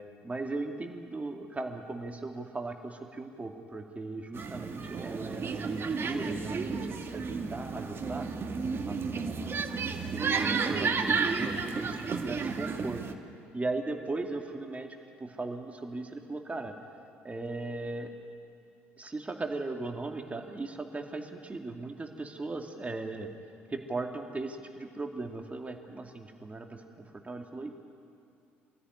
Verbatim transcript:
Mas eu entendo, cara, no começo eu vou falar que eu sofri um pouco, porque justamente ela é tentar ajustar a e aí depois eu fui no médico, tipo, falando sobre isso, ele falou, cara, é... se sua cadeira é ergonômica, isso até faz sentido. Muitas pessoas é, reportam ter esse tipo de problema. Eu falei, ué, como assim? Tipo, não era pra ser confortável? Ele falou,